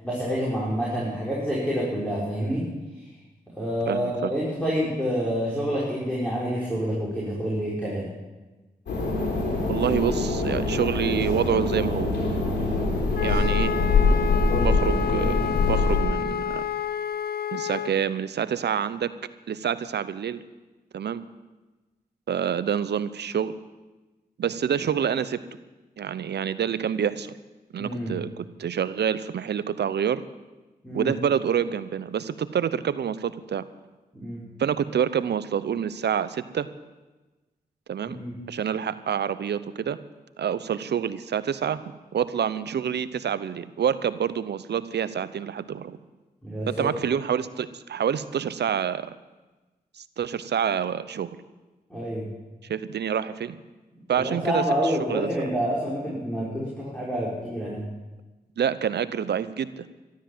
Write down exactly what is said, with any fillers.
بساعدهم عامة حاجات زي كده كلها، فاهمني؟ فاهمك آه، فاهمك. انت طيب، آه، شغلك ايه الدنيا، عامل ايه في شغلك وكده، قول لي الكلام. والله بص، يعني شغلي وضعه زي ما هو. يعني ايه؟ قول لي. بخرج بخرج من من الساعة كام؟ من الساعة تسعة عندك للساعة تسعة بالليل. تمام. فده نظامي في الشغل. بس ده شغل انا سبته. يعني يعني ده اللي كان بيحصل، ان انا كنت امم. كنت شغال في محل قطع غيار. وده في امم. بلد قريب جنبنا، بس بتضطر تركب له مواصلات وبتاع. امم. فانا كنت بركب مواصلات، قول من الساعة ستة. تمام. امم. عشان الحق عربيات وكده. اوصل شغلي الساعة تسعة، واطلع من شغلي تسعة بالليل، واركب برضو مواصلات فيها ساعتين لحد ما اروح. يا فانت معاك في ساتر. اليوم حوالي ست... حوالي ستاشر ساعة. ستاشر ساعة شغل. ايوه. شايف الدنيا رايحة فين؟ لا فعشان كده صعب سبت قوي، وفي الشغل ده الاخر انت بصراحة. اصلا ممكن ما تكونش تاخد حاجه كتيره يعني. لا، كان اجر ضعيف جدا.